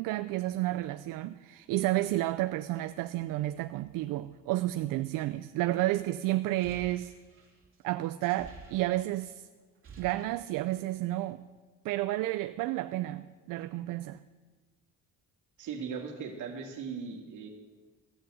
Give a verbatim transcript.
nunca empiezas una relación y sabes si la otra persona está siendo honesta contigo o sus intenciones. La verdad es que siempre es apostar y a veces ganas y a veces no, pero vale, vale la pena la recompensa. Sí, digamos que tal vez sí,